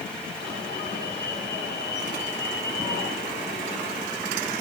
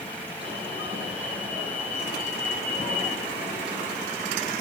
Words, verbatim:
(no speech)